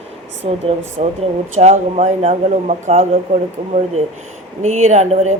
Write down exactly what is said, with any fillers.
சோதரம் சோதரம் உற்சாகமாய் நாங்கள் உமக்காக கொடுக்கும் பொழுது நீர் ஆண்டவரே